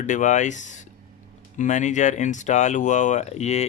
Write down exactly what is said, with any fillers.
device manager install हुआ हुआ ये